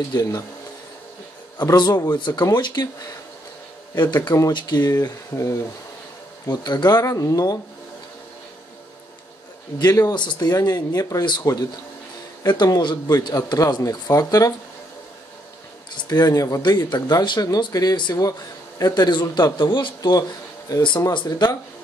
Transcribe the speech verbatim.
Отдельно образовываются комочки. Это комочки э, вот агара, но гелевого состояния не происходит. Это может быть от разных факторов, состояния воды и так дальше, но скорее всего это результат того, что э, сама среда